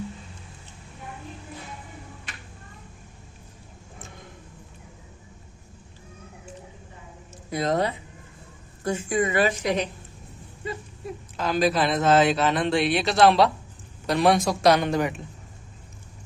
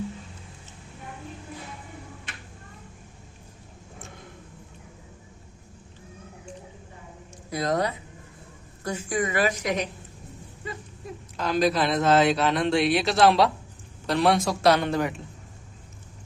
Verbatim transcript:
यार कशी रस आहे. आंबे खाण्याचा एक आनंद आहे, एकच आंबा पण मनसोक्त आनंद भेटला.